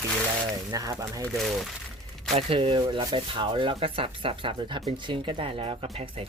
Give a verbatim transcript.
ดีเลยนะครับเอาให้ดูก็คือเราไปเผาแล้วก็สับสับสับหรือถ้าเป็นชิ้นก็ได้แล้วก็แพ็คใส่